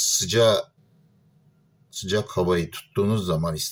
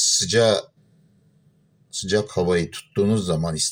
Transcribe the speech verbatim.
sıcağı sıcak havayı tuttuğunuz zaman